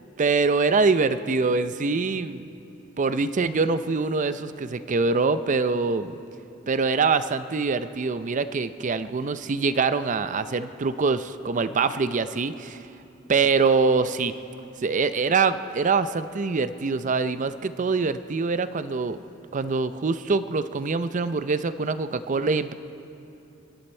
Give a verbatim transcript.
pero era divertido en sí. Por dicha yo no fui uno de esos que se quebró, pero, pero era bastante divertido. Mira que, que algunos sí llegaron a, a hacer trucos como el backflip y así, pero sí, era, era bastante divertido, ¿sabes? Y más que todo divertido era cuando, cuando justo nos comíamos una hamburguesa con una Coca-Cola y